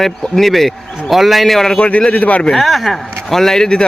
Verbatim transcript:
নিবে অনলাইনে অর্ডার করে দিলে দিতে পারবেন? হ্যাঁ হ্যাঁ অনলাইনে দিতে